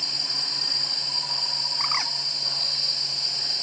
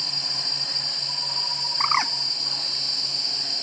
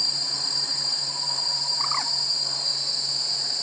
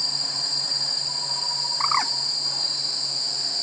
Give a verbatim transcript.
(no speech)